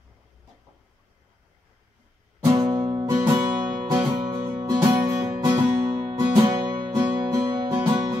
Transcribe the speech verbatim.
(no speech)